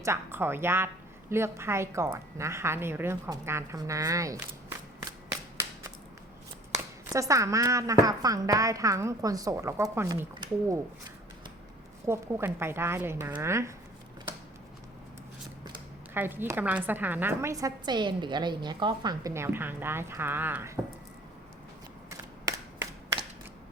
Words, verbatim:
จะขออนุญาตเลือกไพ่ก่อนนะคะในเรื่องของการทำนายจะสามารถนะคะฟังได้ทั้งคนโสดแล้วก็คนมีคู่ควบคู่กันไปได้เลยนะใครที่กำลังสถานะไม่ชัดเจนหรืออะไรอย่างเงี้ยก็ฟังเป็นแนวทางได้ค่ะ